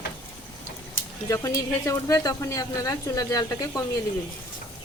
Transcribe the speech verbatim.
যখনই ভেসে উঠবে তখনই আপনারা চুলার জালটাকে কমিয়ে দিবেন।